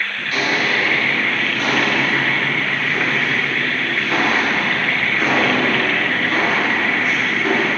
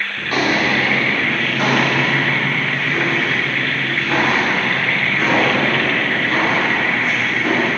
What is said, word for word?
(no speech)